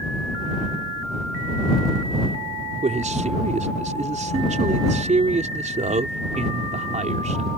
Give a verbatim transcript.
But his seriousness is essentially the seriousness of in the higher sense.